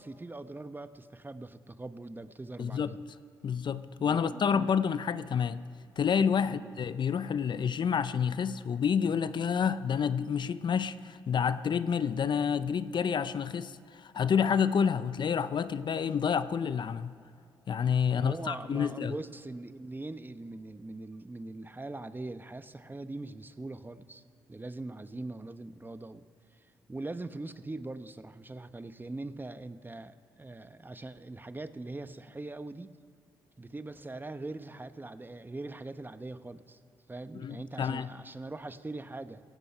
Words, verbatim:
في الاضرار بقى بتستخبى في التقبل ده، بتظهر بعدين. بالظبط بالظبط. وانا بستغرب برضو من حاجه كمان، تلاقي الواحد بيروح ال- الجيم عشان يخس، وبيجي يقول لك ياه ده انا ج- مشيت مشي، ده على التريد ميل، ده انا جريت جري عشان اخس، هاتولي حاجه كلها، وتلاقيه راح واكل بقى ايه، مضيع كل اللي عمله. يعني ما انا بستغرب هو من الناس ما دي قوي. بص، اللي اللي ينقل من ال من ال من الحياة العادية للحياة الصحية دي مش بسهولة خالص، ده لازم عزيمة ولازم إرادة و... ولازم فلوس كتير برضو الصراحة، مش هضحك عليك، لأن أنت أنت آه، عشان الحاجات اللي هي الصحية أوي دي بتبقى سعرها غير الحاجات العادية، غير الحاجات العادية خالص، فاهم؟ يعني مم. أنت عشان تمام. عشان أروح أشتري حاجة